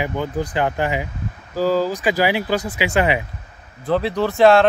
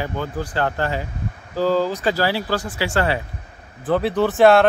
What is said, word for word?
बहुत दूर से आता है, तो उसका ज्वाइनिंग प्रोसेस कैसा है? जो भी दूर से आ रहा